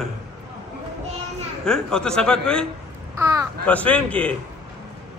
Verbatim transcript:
ها او ته سبق وې؟ ا پس ویم کې